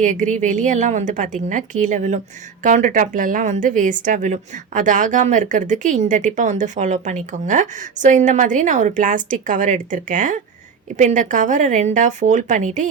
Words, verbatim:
எகிரி வெளியெல்லாம் வந்து பார்த்திங்கன்னா கீழே விழும், கவுண்டர் டாப்லலாம் வந்து வேஸ்ட்டாக விழும். அது ஆகாமல் இருக்கிறதுக்கு இந்த டிப்பை வந்து ஃபாலோ பண்ணிக்கோங்க. ஸோ இந்த மாதிரி நான் ஒரு பிளாஸ்டிக் கவர் எடுத்திருக்கேன். இப்போ இந்த கவரை ரெண்டாக ஃபோல்ட் பண்ணிவிட்டு